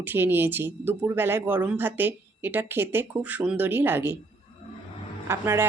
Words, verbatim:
উঠিয়ে নিয়েছি। দুপুরবেলায় গরম ভাতে এটা খেতে খুব সুন্দরই লাগে। আপনারা